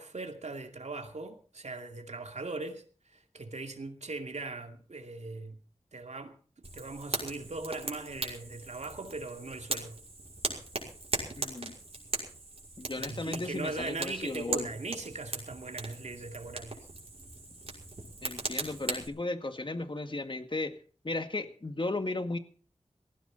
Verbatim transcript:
oferta de trabajo, o sea, de trabajadores, que te dicen, che, mirá, eh, te va- te vamos a subir dos horas más de, de trabajo, pero no el sueldo. Mm, Yo Y honestamente que si no me haya sale por nadie eso que yo te me cubra. voy. En ese caso están buenas las leyes laborales. Entiendo, pero ese tipo de ocasiones mejor sencillamente, mira, es que yo lo miro muy